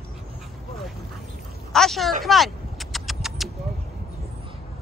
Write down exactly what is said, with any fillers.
Usher, come on.